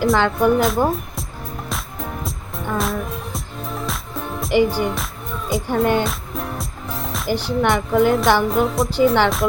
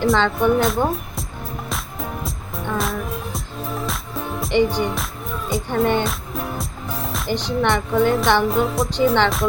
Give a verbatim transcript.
নারকল নেব। আর এই যে এখানে এসে নারকলের দাম দর করছি, নারকল